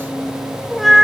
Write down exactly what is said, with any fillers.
(no speech)